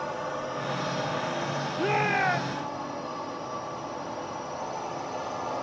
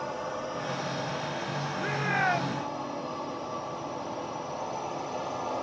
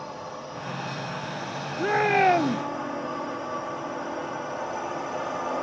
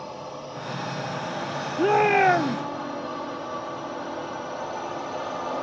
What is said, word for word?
(no speech)